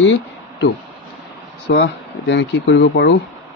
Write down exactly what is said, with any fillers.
Two. চোৱা এতিয়া আমি কি কৰিব পাৰোঁ,